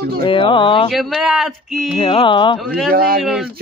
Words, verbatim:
Ja. Gemerski. Ja.